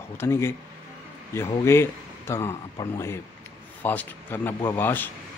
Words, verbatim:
हो तो नहीं गए, ये हो गए तो अपन ਨੂੰ ਇਹ ਫਾਸਟ ਕਰਨਾ ਪਊਗਾ ਵਾਸ਼।